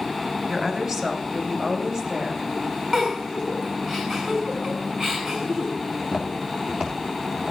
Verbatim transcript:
Your other self will be always there.